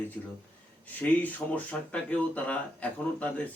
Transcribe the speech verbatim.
হয়েছিল, সেই সমস্যাটাকেও তারা এখনো তাদের